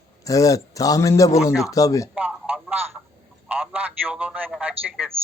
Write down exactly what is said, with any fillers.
Evet, tahminde bulunduk tabii. Allah, Allah, Allah yolunu açık etsin.